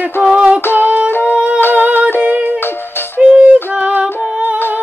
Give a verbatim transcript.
心